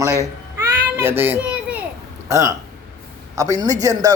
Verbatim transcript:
നമ്മളെ ഏത് ആ അപ്പം ഇന്ന് എന്താ